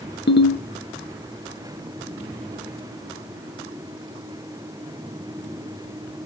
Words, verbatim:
(no speech)